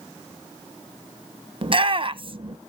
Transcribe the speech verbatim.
Ass!